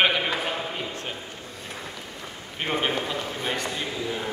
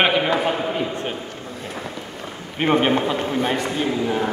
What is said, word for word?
Quella che abbiamo fatto prima, sì. Prima abbiamo fatto con i maestri un